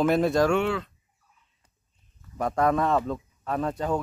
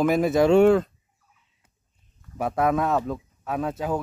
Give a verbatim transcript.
Comment में ज़रूर बताना आप लोग आना चाहोगे।